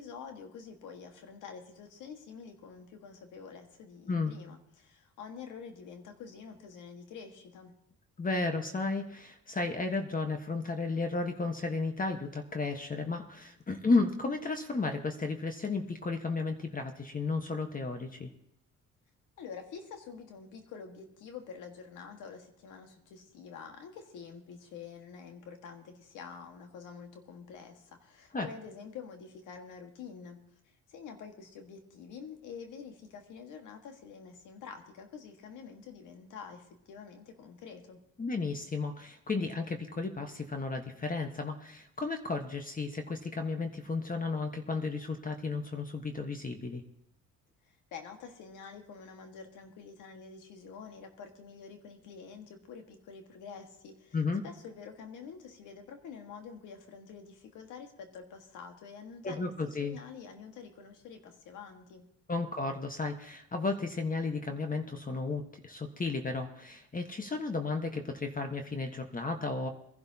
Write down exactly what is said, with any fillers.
episodio, così puoi affrontare situazioni simili con più consapevolezza di Mh. prima. Ogni errore diventa così un'occasione di crescita. Vero, sai, sai, hai ragione, affrontare gli errori con serenità aiuta a crescere, ma come trasformare queste riflessioni in piccoli cambiamenti pratici, non solo teorici? Allora, fissa subito un piccolo obiettivo per la giornata o la settimana successiva, anche semplice, non è importante che sia una cosa molto complessa. Eh, Puoi ad esempio modificare una routine. Segna poi questi obiettivi e verifica a fine giornata se li hai messi in pratica, così il cambiamento diventa effettivamente concreto. benissimo, quindi anche piccoli passi fanno la differenza, ma come accorgersi se questi cambiamenti funzionano anche quando i risultati non sono subito visibili? Beh, nota segnali come una maggior tranquillità nelle decisioni, rapporti migliori con i clienti oppure piccoli progressi. Mhm. Spesso il vero cambiamento si vede proprio nel modo in cui affronti le difficoltà rispetto al passato e annotare Proprio questi così. segnali aiuta a riconoscere i passi avanti. Concordo, sai, a volte i segnali di cambiamento sono uti- sottili però, e ci sono domande che potrei farmi a fine giornata o